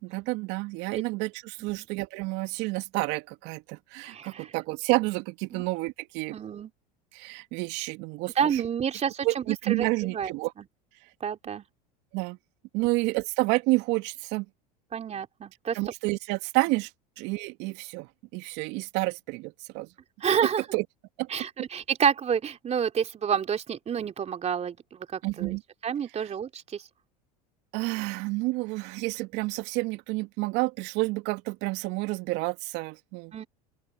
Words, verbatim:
Да-да-да. Я иногда чувствую, что я прямо сильно старая какая-то. Как вот так вот сяду за какие-то новые такие М. вещи. Думаю: Да, "Господи, м мир щас очень не быстро понимаю же ничего". развивается. Да-да. Да. Ну и отставать не хочется. Понятно. То, Потому что что если отстанешь, и и всё, и всё, и старость придёт сразу. Это точно. И как вы, ну, вот если бы вам дочь не ну, не помогала, й вы как-то Мгм. ещё сами тоже учитесь? Ну, если прям совсем никто не помогал, пришлось бы как-то прям самой разбираться. Ну М.